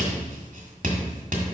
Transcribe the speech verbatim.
(no speech)